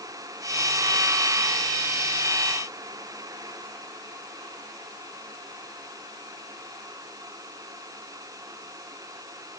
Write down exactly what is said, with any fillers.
(no speech)